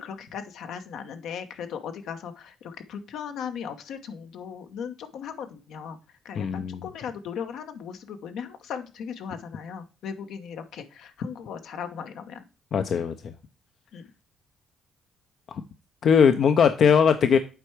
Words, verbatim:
그렇게까지 잘하진 않는데 그래도 어디 가서 이렇게 불편함이 없을 정도는 쪼끔 하거든요. 그러니까 약간 음. 쪼끔이라도 노력을 하는 모습을 보이면 한국 사람도 되게 좋아하잖아요. 외국인이 이렇게 한국어 잘하고 막 이러면. 맞아요, 맞아요. 음. 그 뭔가 대화가 되게